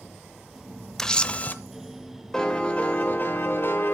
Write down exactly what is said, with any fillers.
(no speech)